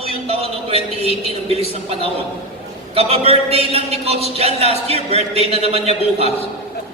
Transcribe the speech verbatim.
Yung taon ng twenty eighteen, ang bilis ng panahon. Kaba-birthday lang ni Coach John last year, birthday na naman niya bukas.